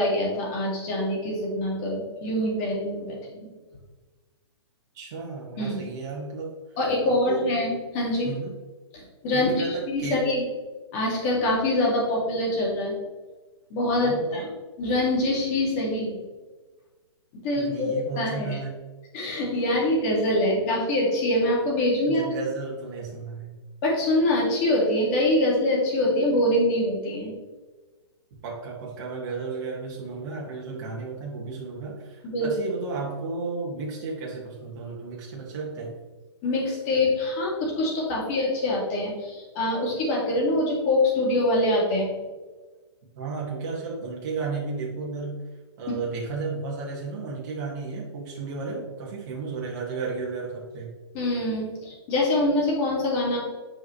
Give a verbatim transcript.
आ गया था आज जाने की जिद ना करो, यूँ ही पहन लूँ बैठे हूँ। अच्छा, बड़ा हुँ। सही है यार मतलब और एक और आपको है हाँ जी, हुँ, हुँ। नहीं मैं कह रहा था रंजीत भी कि सही आजकल काफ़ी ज़्यादा पॉपुलर चल रहा है, बहुत कौन अच्छा है। कौन? रंजिश ही सही, दिल नहीं ये कौन टूटता सा है। गाना है? यार ये गज़ल है, काफ़ी अच्छी है, मैं आपको भेजूँगी अच्छा आप गज़ल तो नहीं सुना है। बट सुनना अच्छी होती है, कई गज़लें अच्छी होती हैं, बोरिंग नहीं होती हैं। पक्का पक्का मैं गज़ल वगैरह भी सुनूंगा, आपने जो गाने बताए वो भी सुनूंगा। अच्छा ये बिल्कुल। बताओ आपको मिक्स टेप कैसे पसंद है, मतलब मिक्स टेप अच्छे लगते हैं? मिक्स टेप हाँ, कुछ-कुछ तो काफ़ी अच्छे आते हैं। अ, उसकी बात कर रहे हो ना वो जो कोक स्टूडियो वाले आते हैं? हाँ क्योंकि आजकल उनके गाने भी देखो अगर हुँ, अ, देखा जाए बहुत सारे ऐसे ना उनके गाने ही हैं कोक स्टूडियो वाले, काफी फेमस हो रहे हैं हर जगह रील वगैरह सब पे। हुँ, जैसे उनमें से कौन-सा गाना